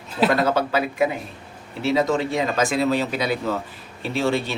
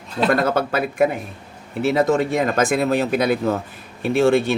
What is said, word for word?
Dapat nakapagpalit ka na eh. Hindi na to original. Napansinin mo yung pinalit mo, hindi original.